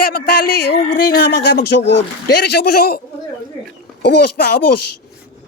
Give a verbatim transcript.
Magtali, ugri nga mag magsugod. Diri sa ubos, oh. Ubos pa, ubos.